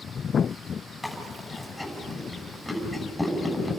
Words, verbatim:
(no speech)